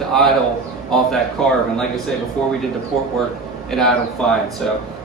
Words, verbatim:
idle off that carb, and like I said before, we did the port work, it idled fine. So